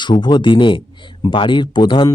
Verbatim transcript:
শুভ দিনে বাড়ির প্রধান